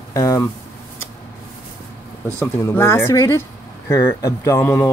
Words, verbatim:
um, was something in the way there. Lacerated? Her abdominal